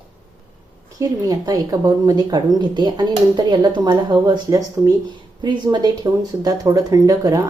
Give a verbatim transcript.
खीर मी आता एका बाउलमध्ये काढून घेते आणि नंतर याला तुम्हाला हवं असल्यास तुम्ही फ्रीजमध्ये ठेवून सुद्धा थोडं थंड करा